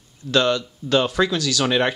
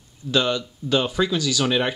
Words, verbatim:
the the frequencies on it